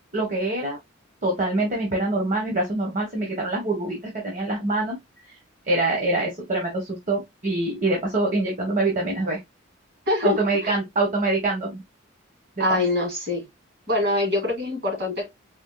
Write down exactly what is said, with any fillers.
lo que era, totalmente mi pera normal, mi brazo normal, se me quitaron las burbujitas que tenía en las manos, era, era eso, tremendo susto, y, y de paso inyectándome vitaminas B, automedican, automedicándome, de Ay, paso. no sé. Bueno, yo creo que es importante